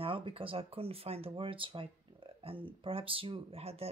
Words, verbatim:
now because I couldn't find the words right, and perhaps you had that